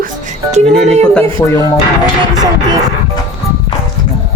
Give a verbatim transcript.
Nililikutan po yung mga...